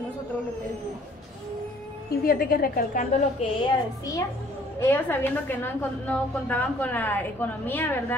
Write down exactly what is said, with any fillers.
nosotros le pedimos. Y fíjate que recalcando lo que ella decía, ellos sabiendo que no, no contaban con la economía, ¿verdad?